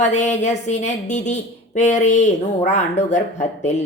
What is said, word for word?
തേജസ്സിനെദ്ദിതി പേറി നൂറാണ്ടു ഗർഭത്തിൽ